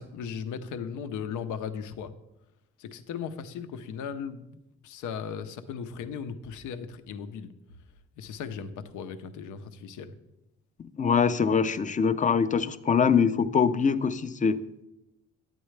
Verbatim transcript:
Je mettrais le nom de l'embarras du choix. C'est que c'est tellement facile qu'au final, ça, ça peut nous freiner ou nous pousser à être immobile. Et c'est ça que j'aime pas trop avec l'intelligence artificielle. Ouais, c'est vrai, je, je suis d'accord avec toi sur ce point-là, mais il faut pas oublier qu'aussi c'est